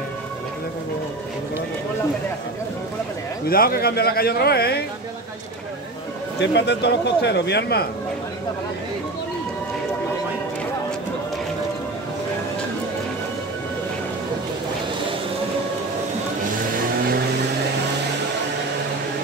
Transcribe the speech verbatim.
Cuidado que cambia la calle otra vez, ¿eh? Siempre atento a los costeros, mi alma.